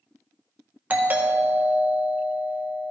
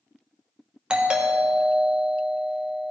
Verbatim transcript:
(no speech)